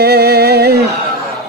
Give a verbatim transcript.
(no speech)